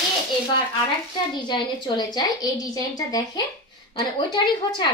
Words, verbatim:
এবার আরেকটা ডিজাইনে চলে যাই। এই ডিজাইনটা দেখেন, মানে ওইটারই হচ্ছে